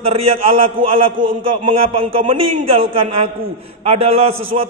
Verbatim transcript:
teriak, Allahku, Allahku, engkau, mengapa engkau meninggalkan aku, adalah sesuatu